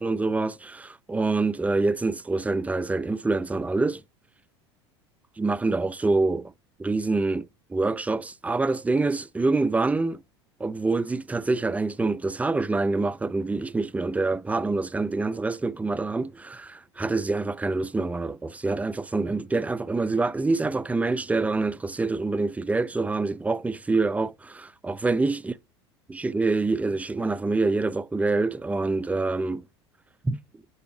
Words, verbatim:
und sowas. Und äh, jetzt sind es größtenteils halt Influencer und alles. Die machen da auch so riesen Workshops. Aber das Ding ist, irgendwann, obwohl sie tatsächlich halt eigentlich nur das Haare schneiden gemacht hat und wie ich mich mir und der Partner um das ganze, den ganzen Rest gekümmert haben, hatte sie einfach keine Lust mehr darauf. Sie hat einfach von, die hat einfach immer, sie war, sie ist einfach kein Mensch, der daran interessiert ist, unbedingt viel Geld zu haben. Sie braucht nicht viel, auch, auch wenn ich, ihr- ich schicke, ihr- also ich schicke meiner Familie jede Woche Geld und ähm,